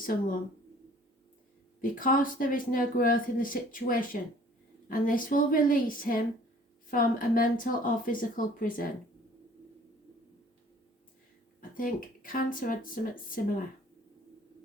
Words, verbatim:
someone. Because there is no growth in the situation, and this will release him from a mental or physical prison. I think Cancer had something similar.